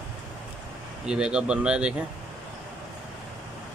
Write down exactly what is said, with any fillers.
ये बैकअप बन रहा है, देखें